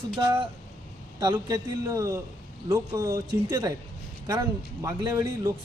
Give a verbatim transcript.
सुद्धा तालुक्यातील लोक चिंतेत आहेत, कारण मागल्या वेळी लोक